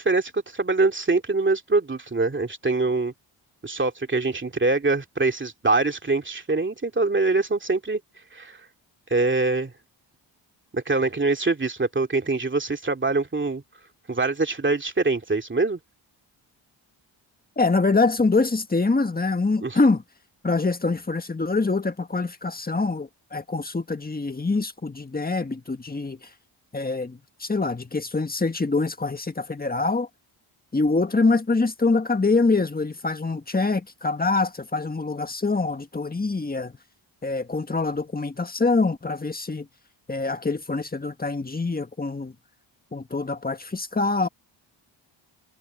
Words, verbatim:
diferença é que eu tô trabalhando sempre no mesmo produto, né? A gente tem um o software que a gente entrega para esses vários clientes diferentes, então as melhorias são sempre é, naquela, naquele mesmo serviço, né? Pelo que eu entendi, vocês trabalham com, com várias atividades diferentes, é isso mesmo? É, na verdade, são dois sistemas, né? Um para gestão de fornecedores, o outro é para qualificação, é consulta de risco, de débito, de, é, sei lá, de questões de certidões com a Receita Federal. E o outro é mais para gestão da cadeia mesmo. Ele faz um check, cadastra, faz homologação, auditoria, é, controla a documentação para ver se é, aquele fornecedor está em dia com, com toda a parte fiscal.